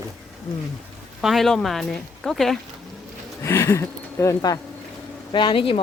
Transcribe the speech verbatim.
อืมพอให้ร่มมาเนี่ยก็โอเค เดินไปเวลานี้กี่โมง